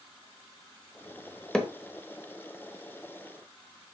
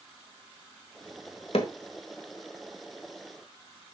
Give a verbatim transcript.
(no speech)